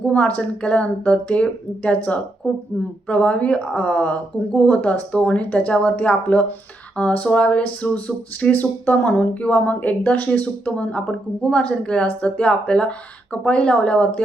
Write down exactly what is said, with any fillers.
कुंकुमार्चन केल्यानंतर ते त्याचं खूप प्रभावी कुंकू होत असतो आणि त्याच्यावरती आपलं सोळा वेळेस श्रीसुक श्रीसुक्त म्हणून किंवा मग एकदा श्रीसुक्त म्हणून आपण कुंकुमार्चन केलं असतं ते आपल्याला कपाळी लावल्यावरती